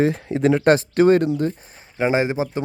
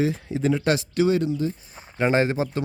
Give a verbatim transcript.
ഇതിൻ്റെ ടെസ്റ്റ് വരുന്നത് രണ്ടായിരത്തി പത്തൊമ്പത്